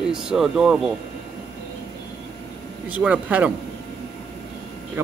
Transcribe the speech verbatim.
He's so adorable. You just want to pet him.